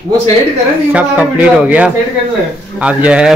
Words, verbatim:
वो सेट करे नहीं, सब कंप्लीट हो गया। अब जो है